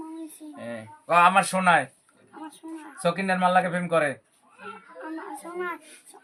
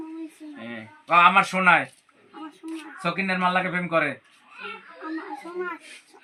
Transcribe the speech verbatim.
আমার সোনায় সকিনের মাল্লাকে প্রেম করে।